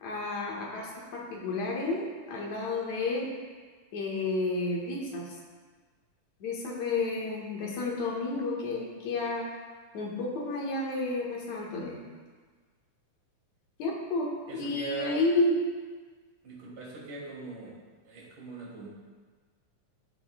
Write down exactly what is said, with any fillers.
a, a casas particulares al lado de eh, Brisas, Brisas de, de Santo Domingo, que queda un poco más allá de, de San Antonio. Ya, pues, y queda, ahí... Disculpa, eso queda como, es como una,